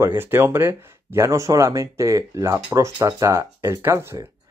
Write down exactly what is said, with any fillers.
Porque este hombre ya no solamente la próstata, el cáncer,